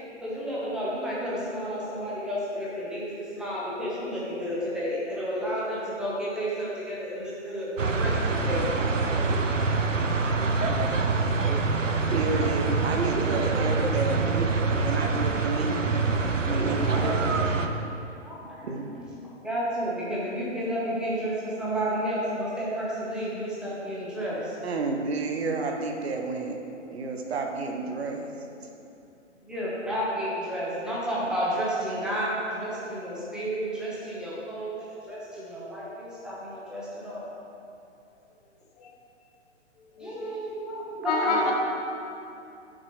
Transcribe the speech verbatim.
Because you never know. You might put a smile on somebody else's face that needs the smile because you looking good today. And it'll allow them to go get themselves together and look good for the rest of the day. Period. I need to know that every day when I do it for me. Got to, because if you get up and get dressed for somebody else, once that person leaves, you stop getting dressed. Mm, did you hear how deep that went? You'll stop getting dressed. You'll stop getting dressed. And I'm talking about dressed in God, dressed in your spirit, dressed in your clothes, dressed in your life. You'll stop being dressed at all. Yeah.